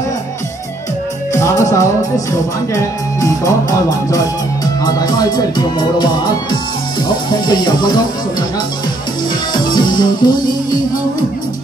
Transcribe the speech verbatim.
下一首 disco 版嘅《如果愛還在》，啊，大家可以出嚟跳舞咯喎嚇！好，聽住由國歌送大家。